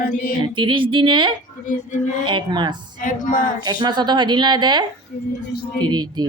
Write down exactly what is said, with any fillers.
তিরিশ দিনে এক মাস এক মাস এক মাস কত হয় দিন লাগে তিরিশ দিন।